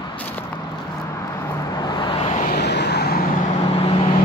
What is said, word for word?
(no speech)